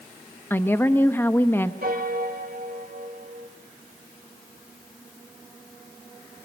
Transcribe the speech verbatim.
I never knew how we met.